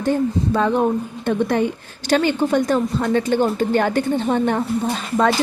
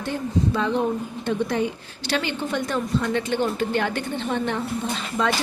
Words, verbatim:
అదే బాగా తగ్గుతాయి. శ్రమ ఎక్కువ ఫలితం అన్నట్లుగా ఉంటుంది. ఆర్థిక నిర్వహణ బా బాధ్యత